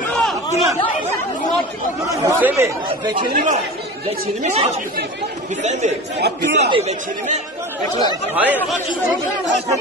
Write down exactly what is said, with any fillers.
Hüseyin Bey, vekilimi, vekilimi seçiyorsunuz. Hüseyin Bey, Hüseyin Bey, vekilimi, hayır.